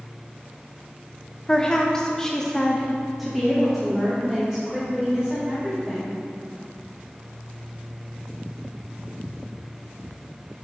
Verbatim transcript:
Perhaps, she said, to be able to learn things quickly isn't everything.